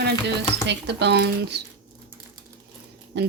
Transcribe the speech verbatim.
What I'm going to do is take the bones and